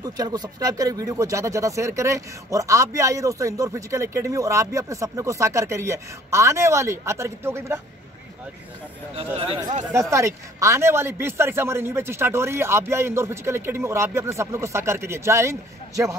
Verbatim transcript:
YouTube channel को subscribe करें, video को ज़्यादा ज़्यादा शेयर करें और आप भी आइए दोस्तों इंदौर फिजिकल एकेडमी और आप भी अपने सपने को साकार करिए। आने वाली आता कितनी हो गई बेटा दस तारीख, आने वाली बीस तारीख से हमारी न्यू बैच स्टार्ट हो रही है। आप भी आइए इंदौर फिजिकल एकेडमी और आप भी अपने सपनों को साकार करिए। जय हिंद, जय भारत।